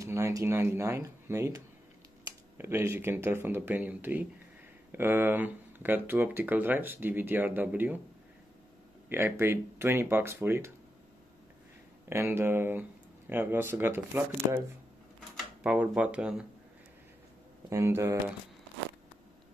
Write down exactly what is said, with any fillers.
nineteen ninety-nine made, as you can tell from the Pentium three. Um, got two optical drives, D V D R W. I paid twenty bucks for it. And uh, yeah, we also got a floppy drive, power button, and uh,